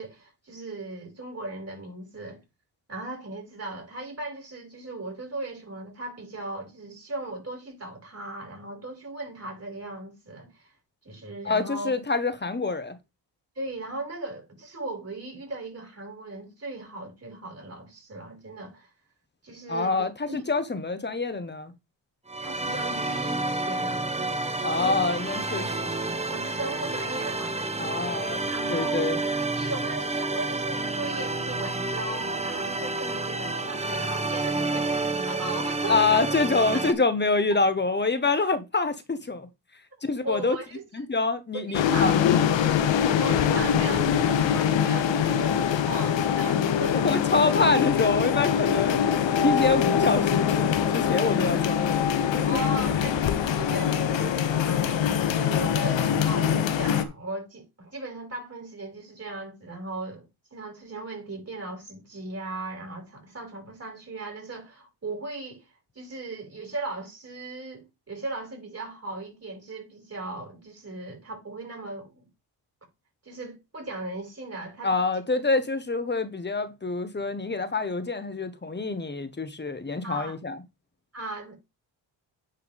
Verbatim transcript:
就是中国人的名字，然后他肯定知道的。他一般就是就是我做作业什么的，他比较就是希望我多去找他，然后多去问他这个样子，就是啊，就然后是他是韩国人。对，然后那个这是我唯一遇到一个韩国人最好最好的老师了，真的就是哦，他是教什么专业的呢？他是教语言学的。哦，那确实是。我是生物专业的嘛，哦，然对后对。第一种呢是我就是作业是晚交，然后这个作业的上面然后点了就被批了哦。啊，这种这种没有遇到过，我一般都很怕这种，就是我都提我我就是前交，你你我经常我经常这样子，然后经常就是作业忘记了，我超怕这种，我一般可能提前五小时之前我就要交了。哦，对，是这样子，我的情况不是这样，我基基本上大部分时间就是这样子，然后经常出现问题，电脑死机呀、然后上上传不上去呀、但是我会就是有些老师有些老师比较好一点，就是比较就是他不会那么就是不讲人性的，他啊，对对，就是会比较，比如说你给他发邮件，他就同意你就是延长一啊下。啊